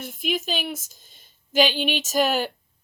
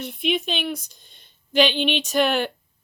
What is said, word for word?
There's a few things that you need to